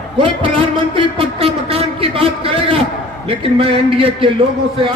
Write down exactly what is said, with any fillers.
कोई प्रधानमंत्री पक्का मकान की बात करेगा, लेकिन मैं एनडीए के लोगों से